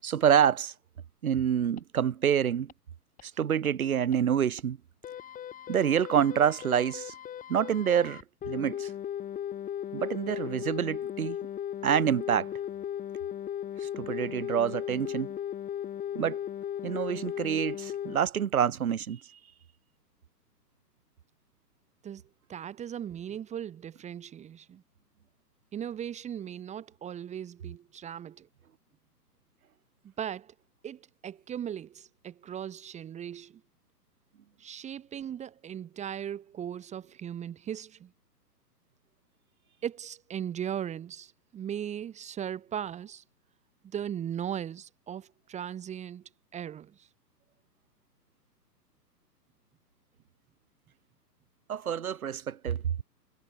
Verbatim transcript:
So perhaps in comparing stupidity and innovation, the real contrast lies not in their limits but in their visibility and impact. Stupidity draws attention, but innovation creates lasting transformations. This, that is a meaningful differentiation. Innovation may not always be dramatic, but it accumulates across generation, shaping the entire course of human history. Its endurance may surpass the noise of transient errors. A further perspective